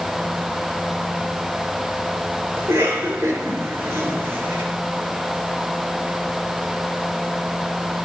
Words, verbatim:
(no speech)